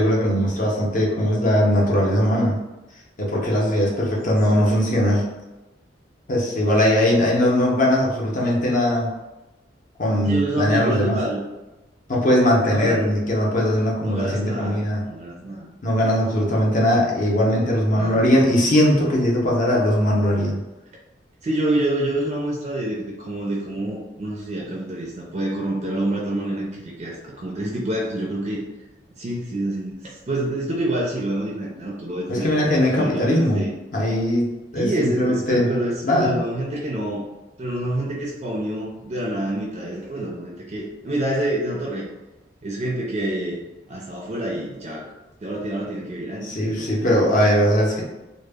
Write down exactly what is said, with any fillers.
Lo que nos muestra bastante cómo es la naturaleza humana, de por qué las sociedades perfectas no, no funcionan. Pues igual ahí, ahí, ahí no, no ganas absolutamente nada Sí, con eso es dañar a muy los demás. brutal. No puedes mantener, ni siquiera no puedes hacer una No acumulación ganas de nada, comida. no ganas nada. No ganas absolutamente nada. E igualmente los humanos lo harían. Y siento que si eso pasara, los humanos lo harían. Sí, yo, yo, yo creo que es una muestra de, de cómo, de cómo una sociedad capitalista puede corromper al hombre de tal manera que llegue a, a cometer ese tipo de actos. Yo creo que sí, sí, sí. Pues esto que igual sí lo vemos diferente, ¿no? Tú lo ves Es que mira que no hay como capitalismo. desde... Ahí es Sí, es, es, pero, pero simplemente es, pero son nada. gente que no, pero no son gente que spawneó de la nada en mitad de, bueno, son gente que, en mitad de, ese- de esa torre, es gente que ha estado afuera y ya, ahora, tiene- ahora tiene que vivir adentro, Sí, ¿sí? sí, pero a ver, o sea, es que